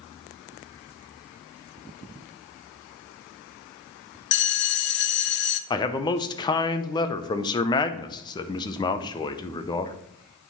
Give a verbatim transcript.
"I have a most kind letter from Sir Magnus," said Missus Mountjoy to her daughter.